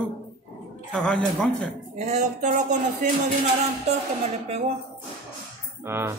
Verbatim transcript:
Ese doctor lo conocimos de un arantoz que me le pegó. Ah.